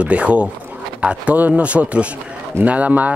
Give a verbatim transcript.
dejó a todos nosotros nada más